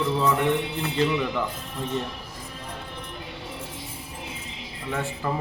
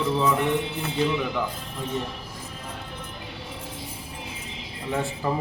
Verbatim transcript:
ഒരുപാട് ജിംക്കുകളുണ്ട് കേട്ടോ. നോക്കിയേ, നല്ല ഇഷ്ടം